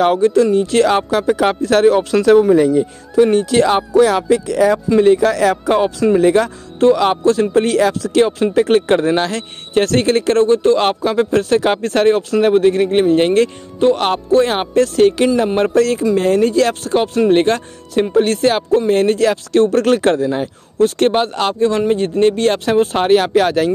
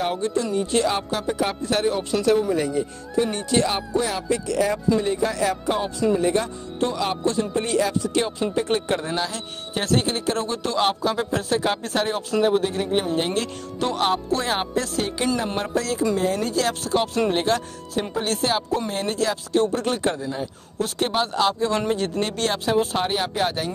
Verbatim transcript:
आओगे तो नीचे आपको यहाँ पे काफ़ी सारे ऑप्शन है वो मिलेंगे। तो नीचे आपको यहाँ पे एक ऐप मिलेगा, ऐप का ऑप्शन मिलेगा। तो आपको सिंपली ऐप्स के ऑप्शन पे क्लिक कर देना है। जैसे ही क्लिक करोगे तो आपको यहाँ पे फिर से काफ़ी सारे ऑप्शन है वो देखने के लिए मिल जाएंगे। तो आपको यहाँ पे सेकंड नंबर पर एक मैनेज ऐप्स का ऑप्शन मिलेगा। सिंपली से आपको मैनेज ऐप्स के ऊपर क्लिक कर देना है। उसके बाद आपके फोन में जितने भी ऐप्स हैं वो सारे यहाँ पे आ जाएंगे।